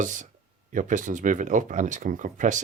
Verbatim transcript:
As your piston's moving up and it's come compressing